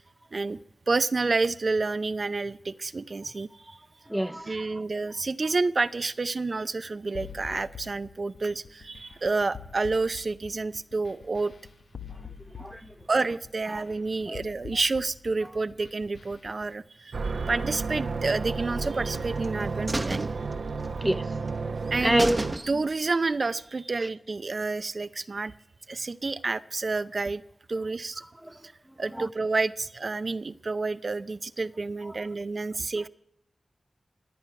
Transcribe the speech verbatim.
and personalized learning analytics we can see. Yes. And uh, citizen participation also should be like apps and portals uh, allow citizens to vote, or if they have any uh, issues to report they can report or participate, uh, they can also participate in urban planning. Yes. And And tourism and hospitality uh, is like smart city apps uh, guide tourists uh, to provide uh, I mean it provide uh, digital payment and enhance safe